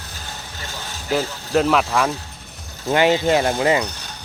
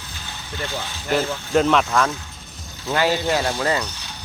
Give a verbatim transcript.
เดินเดินมาทานไงแท้ละมื้อแรง